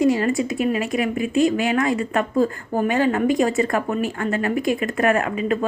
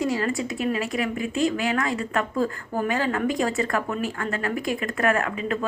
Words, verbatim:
நீ நினச்சிட்டு நினைக்கிறேன் பிரீத்தி. வேணா இது தப்பு. உன் மேலே நம்பிக்கை வச்சிருக்கா பொன்னி. அந்த நம்பிக்கை கெடுத்துறாத அப்படின்ட்டு